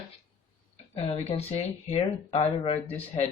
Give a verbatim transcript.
uh, we can say here I will write this head